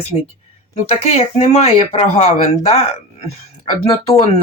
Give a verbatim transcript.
Ну, таке, як немає прогавин, да? Однотонно.